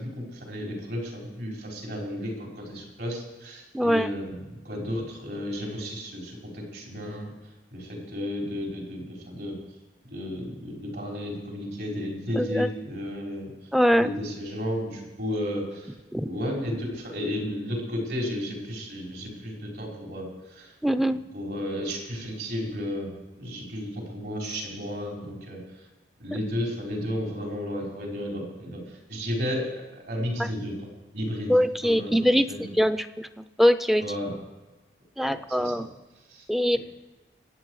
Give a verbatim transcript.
vu qu'on enfin les les problèmes sont un peu plus faciles à régler quand quand tu es sur place et Ouais. heu, quoi d'autre? Heu, j'aime aussi ce ce contact humain, le fait de de de de de enfin de de de de parler, de communiquer, d'ai d'aider, heu, Ouais. d'aider ces gens. Du coup, heu, ouais, les deux enfin et et de l'autre côté, j'ai j'ai plus j'ai j'ai plus de temps pour, heu, Mmh mh. pour, heu je suis plus flexible, heu, j'ai plus de temps pour moi, je suis chez moi, donc heu, les deux enfin les deux ont vraiment leurs inconvénients et leurs et leurs je dirais un mix Ouais. des deux quoi, hybride, OK, un un hybride, un c'est bien du coup, je pense. OK, OK. Voilà, c'est ça. D'accord et